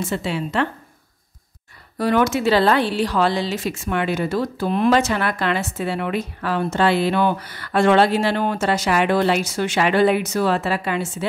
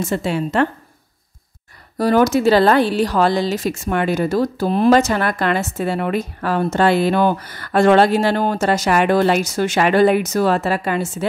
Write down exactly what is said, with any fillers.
ಅನಿಸುತ್ತೆ ಅಂತ. ನೀವು ನೋಡ್ತಿದ್ದೀರಲ್ಲ, ಇಲ್ಲಿ ಹಾಲಲ್ಲಿ ಫಿಕ್ಸ್ ಮಾಡಿರೋದು ತುಂಬ ಚೆನ್ನಾಗಿ ಕಾಣಿಸ್ತಿದೆ ನೋಡಿ. ಒಂಥರ ಏನೋ ಅದರೊಳಗಿಂದನೂ ಒಂಥರ ಶ್ಯಾಡೋ ಲೈಟ್ಸು ಶ್ಯಾಡೋ ಲೈಟ್ಸು ಆ ಥರ ಕಾಣಿಸ್ತಿದೆ.